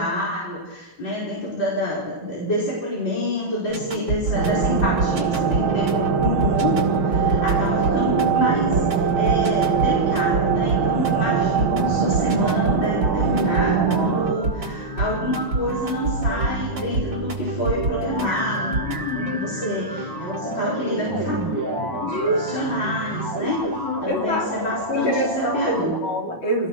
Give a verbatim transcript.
trabalho, né, dentro da da desse acolhimento, desse dessa dessa empatia que você tem que ter com com o outro, acaba ficando muito mais, eh, delicado, né. Então imagino que sua semana deve terminar quando alguma coisa não sai dentro do que foi programado, do que você eh, você fala que lida com família, com profissionais, né, então deve ser Exato. bastante Porque desafiador.